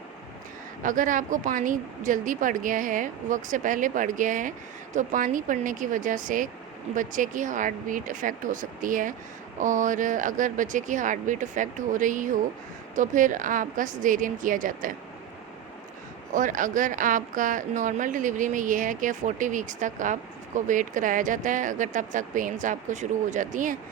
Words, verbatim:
अगर आपको पानी जल्दी पड़ गया है, वक्त से पहले पड़ गया है, तो पानी पड़ने की वजह से बच्चे की हार्ट बीट इफ़ेक्ट हो सकती है। और अगर बच्चे की हार्ट बीट इफ़ेक्ट हो रही हो तो फिर आपका सिजेरियन किया जाता है। और अगर आपका नॉर्मल डिलीवरी में ये है कि फोर्टी वीक्स तक आपको वेट कराया जाता है, अगर तब तक पेन्स आपको शुरू हो जाती हैं